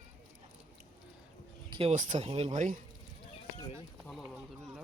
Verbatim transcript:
কি অবস্থা হিমেল ভাই? ভালো, আলহামদুলিল্লাহ।